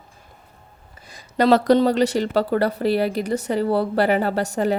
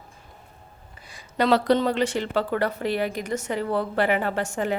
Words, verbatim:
ನಮ್ಮ ಅಕ್ಕನ ಮಗಳು ಶಿಲ್ಪ ಕೂಡ ಫ್ರೀ ಆಗಿದ್ಲು. ಸರಿ ಹೋಗಿ ಬರೋಣ ಬಸ್ಸಲ್ಲೇ